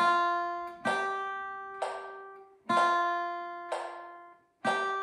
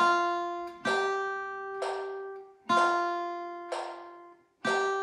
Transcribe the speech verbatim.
(no speech)